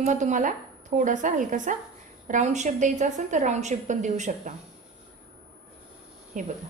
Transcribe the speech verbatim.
किंवा तुम्हाला थोडासा हलकासा राऊंड शेप द्यायचा असेल तर राऊंड शेप पण देऊ शकता. हे बघा